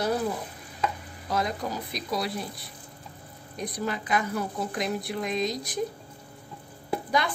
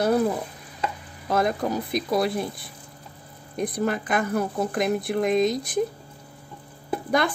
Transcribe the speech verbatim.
Amo. Olha como ficou, gente. Esse macarrão com creme de leite. Dá